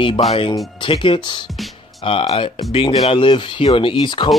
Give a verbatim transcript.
me buying tickets. Uh, I, being that I live here on the East Coast,